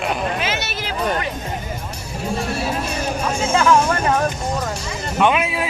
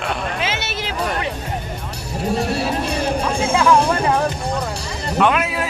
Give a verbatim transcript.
അവനെ